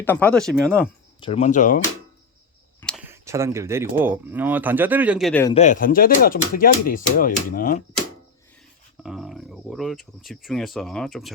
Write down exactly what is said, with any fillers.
일단 받으시면은 제일 먼저 차단기를 내리고 어, 단자대를 연결해야 되는데 단자대가 좀 특이하게 돼 있어요. 여기는 어, 요거를 조금 집중해서 좀